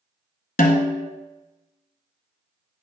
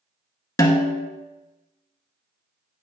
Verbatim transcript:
(no speech)